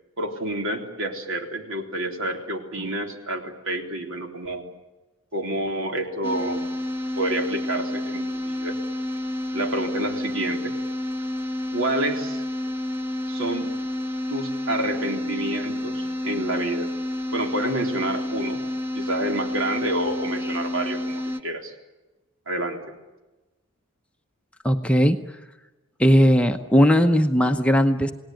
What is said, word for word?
profunda que hacerte. Me gustaría saber qué opinas al respecto y, bueno, cómo, cómo esto podría aplicarse en tu vida. La pregunta es la siguiente. ¿Cuáles son tus arrepentimientos en la vida? Bueno, puedes mencionar uno, quizás el más grande, o, o mencionar varios, como tú quieras. Adelante. Ok. Eh, uno de mis más grandes